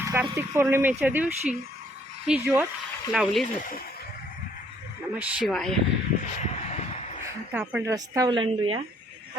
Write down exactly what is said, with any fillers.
कार्तिक पौर्णिमेच्या दिवशी ही ज्योत लावली जाते. नमः शिवाय. आता आपण रस्ता ओलांडूया.